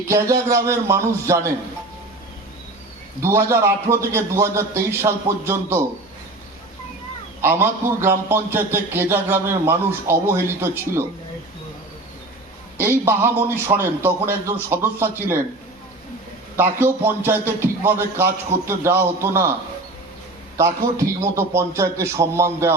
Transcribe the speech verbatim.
কেজা গ্রামের মানুষ জানেন দু হাজার আঠারো থেকে দু হাজার তেইশ সাল পর্যন্ত আমাদপুর গ্রাম পঞ্চায়েতে কেজা গ্রামের মানুষ অবহেলিত ছিল। এই বাহামণি সরেন তখন একজন সদস্য ছিলেন, তাকেও পঞ্চায়েতে ঠিকভাবে কাজ করতে দেওয়া হতো না, তাকেও ঠিকমতো পঞ্চায়েতে সম্মান দেওয়া